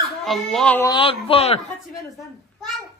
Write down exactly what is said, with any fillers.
الله اكبر. ما خدتش باله. استنى.